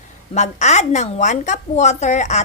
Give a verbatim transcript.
Mag-add ng one cup water at